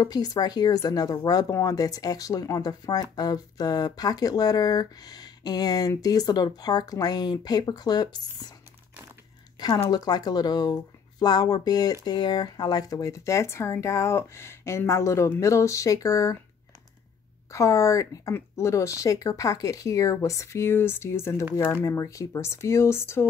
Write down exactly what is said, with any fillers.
piece right here is another rub-on that's actually on the front of the pocket letter. And these little Park Lane paper clips kind of look like a little flower bed there. I like the way that that turned out. And my little middle shaker card, um, little shaker pocket here was fused using the We Are Memory Keepers fuse tool.